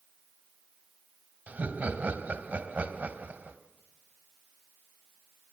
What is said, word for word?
(no speech)